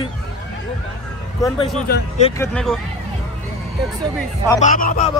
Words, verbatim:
कौन पैसे एक कितने को? एक सौ बीस।